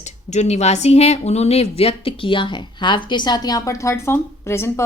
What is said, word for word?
जो निवासी हैं उन्होंने व्यक्त किया है। हैव के साथ यहाँ पर थर्ड फॉर्म प्रेजेंट